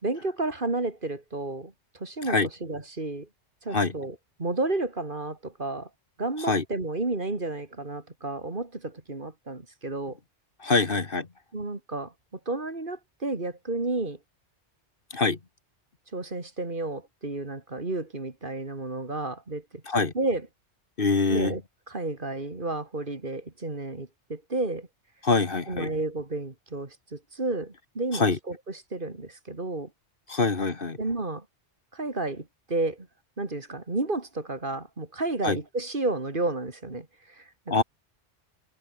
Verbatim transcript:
勉強から離れてると、年もはい。年だし、ちゃんはい。と戻れるかなとか、頑張っはい。ても意味ないんじゃないかなとか思ってた時もあったんですけど、はいはいはい。もうなんか、大人になって逆にはい。挑戦してみようっていうなんか勇気みたいなものが出てきはい。て、で、ええ。海外ワーホリでいちねん行ってて、はいはいはい。今英語勉強しつつ、で、今帰はい。国してるんですけど、はいはいはい。で、まあ、海外行って、なんていうんですか、荷物とかがもう海はい。外行く仕様の量なんですよね。だかあ、